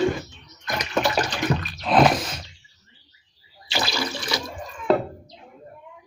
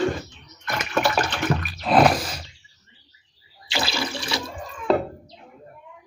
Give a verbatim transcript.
(no speech)